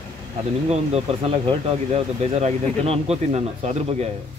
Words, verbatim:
ಅದು ನಿಂಗೆ ಒಂದು ಪರ್ಸನಲಾಗಿ ಹರ್ಟ್ ಆಗಿದೆ, ಅದು ಬೇಜಾರಾಗಿದೆ ಅಂತಲೂ ಅನ್ಕೋತೀನಿ ನಾನು. ಸೊ ಅದ್ರ ಬಗ್ಗೆ